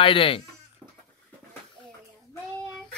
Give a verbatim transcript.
Hiding. Area there.